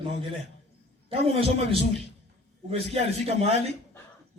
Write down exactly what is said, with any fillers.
Naongelea. Kama umesoma vizuri, umesikia alifika mahali